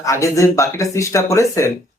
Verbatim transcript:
আগে যে বাকিটা চেষ্টা করেছেন